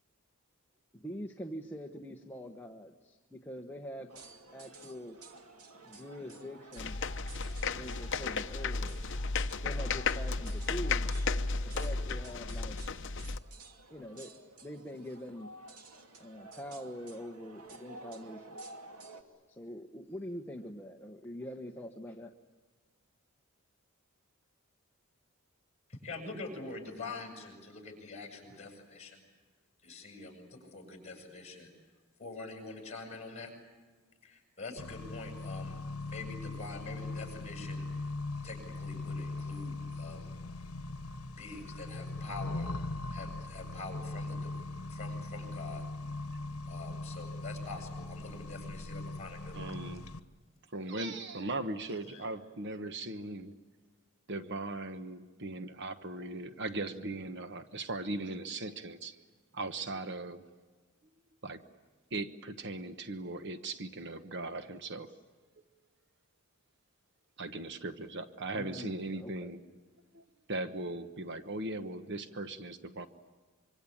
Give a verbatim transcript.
These can be said to be small gods because they have actual jurisdiction over certain areas. They're not just fighting the food, but they actually have, like, you know, they, they've been given uh, power over the entire nation. So what do you think of that? Or do you have any thoughts about that? Yeah, I'm looking at the word divine to, to look at the actual definition. To see, I'm looking for a good definition. Forerunner, you want to chime in on that? But that's a good point. Um, maybe divine, maybe the definition technically would include um, beings that have power, have have power from the from from God. Um, so that's possible. I'm looking at the definition, see if I can find a good one. And from when, from my research, I've never seen divine being operated. I guess being uh, as far as even in a sentence outside of like it pertaining to or it speaking of God himself. Like in the scriptures, I, I haven't seen anything that will be like, oh yeah, well this person is divine.